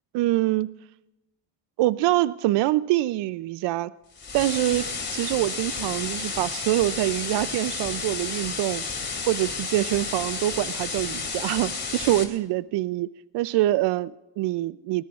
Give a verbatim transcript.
嗯，我不知道怎么样定义瑜伽，但是其实我经常就是把所有在瑜伽垫上做的运动，或者去健身房都管它叫瑜伽，这是我自己的定义。但是，呃，你你